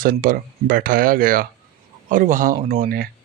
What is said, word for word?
सन पर बैठाया गया और वहाँ उन्होंने